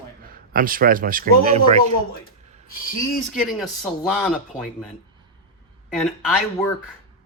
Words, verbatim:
I'm surprised my screen whoa, whoa, didn't whoa, break. Whoa, whoa, whoa. He's getting a salon appointment, and I work